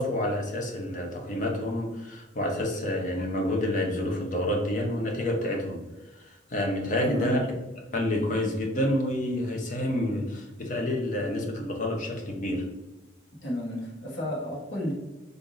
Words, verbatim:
على أساس ال تقييماتهم وعلى أساس يعني المجهود اللي هيبذلوه في الدورات ديًّا والنتيجة بتاعتهم. آآ متهيأ لي ده هيبقى حل كويس جدًا وهيساهم في تقليل نسبة البطالة بشكل كبير. تمامًا. فقُل